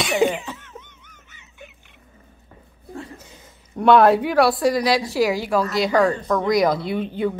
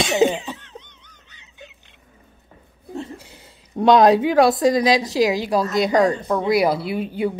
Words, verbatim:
Ma, if you don't sit in that chair, you're gonna get hurt for real. You you